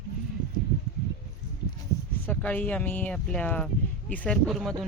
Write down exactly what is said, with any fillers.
सकाळी आम्ही आपल्या इसरपूरमधून